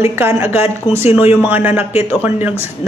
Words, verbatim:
Balikan agad kung sino yung mga nanakit o kung